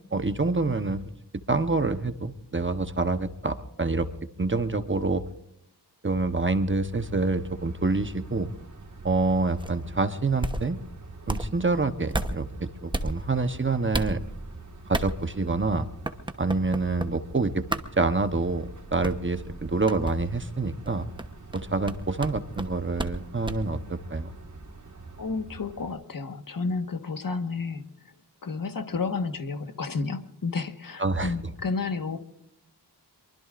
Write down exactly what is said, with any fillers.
어 이 정도면은 솔직히 딴 거를 해도 '내가 더 잘하겠다.' 약간 이렇게 긍정적으로 어떻게 보면 마인드셋을 조금 돌리시고 어 약간 자신한테 좀 친절하게 이렇게 조금 하는 시간을 가져 보시거나 아니면은 뭐 꼭 이렇게 붙지 않아도 나를 위해서 이렇게 노력을 많이 했으니까 뭐 작은 보상 같은 거를 하면 어떨까요? 어 좋을 것 같아요. 저는 그 보상을 그 회사 들어가면 주려고 그랬거든요. 근데 아 음 그날이 오